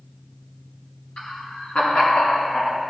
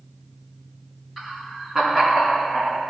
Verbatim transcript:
(no speech)